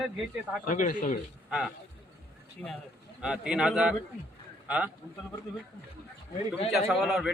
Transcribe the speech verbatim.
सगळे सगळे हां हां तीन हजार हां तुमच्या सवालावर